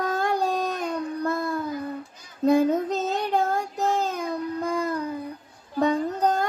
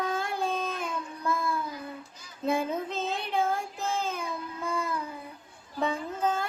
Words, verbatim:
అమ్మ నన్ను వీడోతే అమ్మ బంగారు